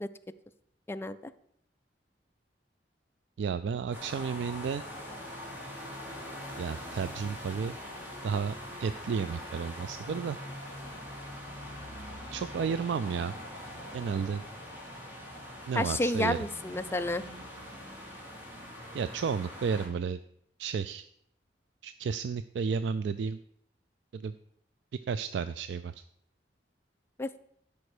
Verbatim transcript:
ne tüketiyorsun genelde? Ya ben akşam yemeğinde yani tercihim tabii daha etli yemekler olmasıdır da çok ayırmam ya. Genelde ne Her şeyi varsa yer yerim. misin mesela? Ya çoğunlukla yerim böyle şey. Şu kesinlikle yemem dediğim böyle birkaç tane şey var.